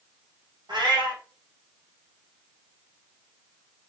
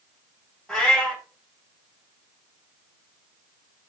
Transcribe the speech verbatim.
(no speech)